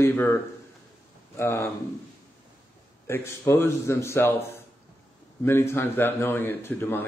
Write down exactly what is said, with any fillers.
believer um, exposes themselves many times without knowing it to demonic